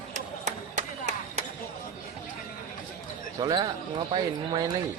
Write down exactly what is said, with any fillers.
Soalnya ngapain, mau main lagi?